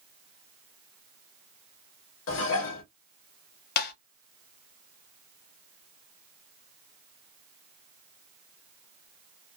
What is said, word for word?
(no speech)